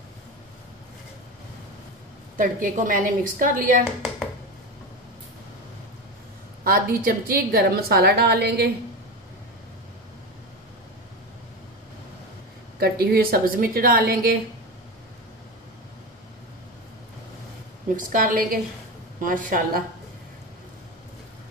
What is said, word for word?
तड़के को मैंने मिक्स कर लिया। आधी चमची गरम मसाला डालेंगे, कटी हुई सब्ज मिर्च डालेंगे, मिक्स कर लेंगे। माशाल्लाह